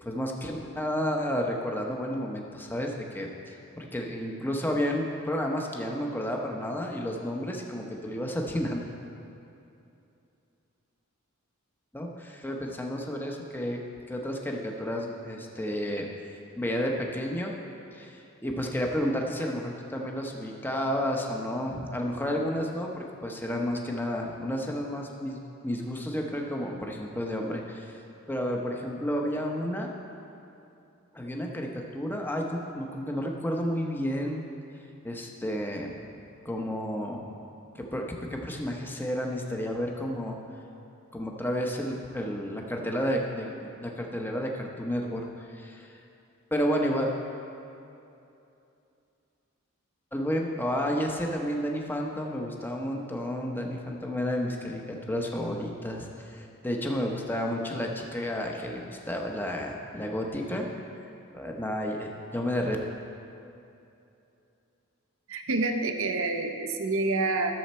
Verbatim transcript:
Pues más que nada recordando buenos momentos, ¿sabes? De que, porque incluso habían programas que ya no me acordaba para nada y los nombres y como que tú le ibas atinando, ¿no? Estuve pensando sobre eso, que, que otras caricaturas este, veía de pequeño y pues quería preguntarte si a lo mejor tú también los ubicabas o no. A lo mejor algunas no, porque pues eran más que nada, unas eran más mis, mis gustos, yo creo, como por ejemplo de hombre. Pero a ver, por ejemplo, había una, había una caricatura, ay, como, como que no recuerdo muy bien, este, como, qué, per- qué, qué personajes eran, necesitaría ver como, como otra vez el, el- la cartela de, de- la cartelera de Cartoon Network. Pero bueno, igual, Vuelvo- Ah, ya sé, también Danny Phantom me gustaba un montón. Danny Phantom era de mis caricaturas favoritas. De hecho, me gustaba mucho la chica que le gustaba la, la gótica. Ah, nah, yo me derretí. Fíjate que sí llegué a